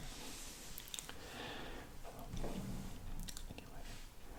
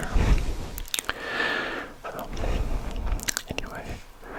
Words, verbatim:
So, anyway,